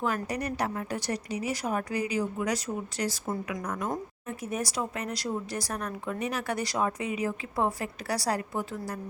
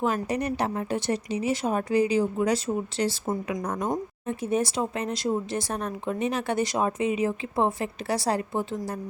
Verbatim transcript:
ఎందుకు అంటే నేను టమాటో చట్నీని షార్ట్ వీడియో కూడా షూట్ చేసుకుంటున్నాను. నాకు ఇదే స్టవ్ పైన షూట్ చేశాను అనుకోండి, నాకు అది షార్ట్ వీడియోకి పర్ఫెక్ట్గా సరిపోతుందండి.